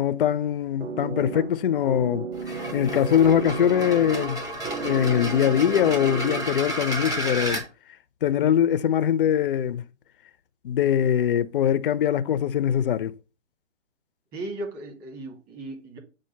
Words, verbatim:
no tan, tan perfecto, sino en el caso de unas vacaciones en el día a día o el día anterior cuando mucho, pero tener el- ese margen de, de poder cambiar las cosas si es necesario. Sí, yo, y, y- y yo,